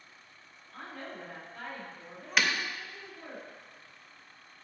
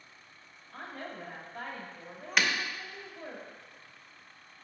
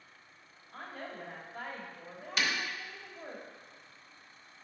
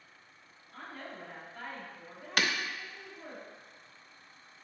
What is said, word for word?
I know what I'm fighting for, but I can't get over it.